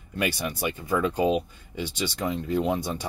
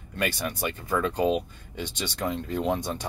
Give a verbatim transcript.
it makes sense. Like vertical is just going to be ones on top